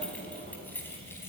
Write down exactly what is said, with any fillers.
(no speech)